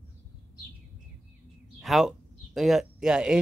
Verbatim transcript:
How, yeah, yeah.